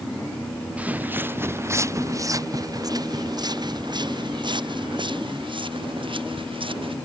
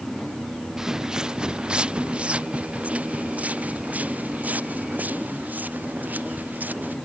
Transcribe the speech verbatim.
(no speech)